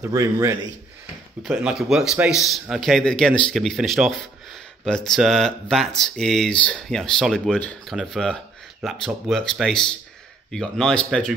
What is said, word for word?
the room really. We put in like a workspace. Okay, again, this is going to be finished off, but uh, that is, you know, solid wood kind of uh, laptop workspace. You've got nice bedroom